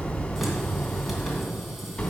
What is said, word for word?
(no speech)